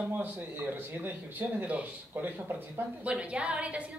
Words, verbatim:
Estamos eh, recibiendo inscripciones de los colegios participantes. Bueno, ya ahorita sí